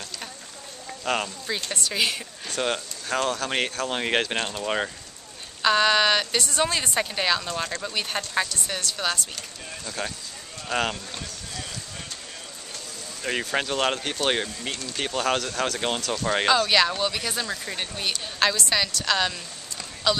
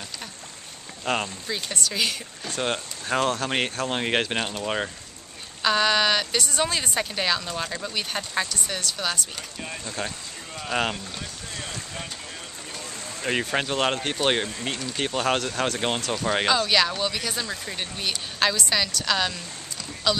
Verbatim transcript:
Yeah. Um, Brief history. So how how many how long have you guys been out in the water? Uh, this is only the second day out in the water, but we've had practices for the last week. Okay. Um, are you friends with a lot of the people? Are you meeting people? How's it how's it going so far, I guess? Oh yeah, well because I'm recruited, we I was sent um, a